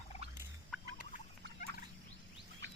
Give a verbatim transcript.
(no speech)